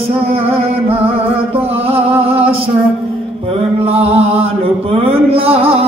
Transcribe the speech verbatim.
sănătoasă până la, până la